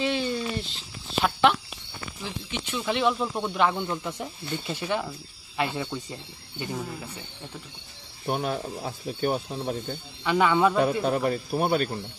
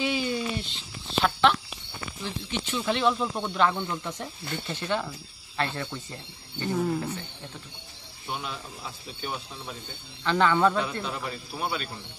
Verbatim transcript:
সাতটা কিছু খালি অল্প অল্প করে আগুন জ্বলতেছে দীক্ষা সেটা আইসা কইছি আর কি জেঠিমার কাছে এতটুকু। তখন আসলে কেউ আসলো না বাড়িতে? আর না আমার বাড়িতে। তার বাড়ি তোমার বাড়ি কোনটা?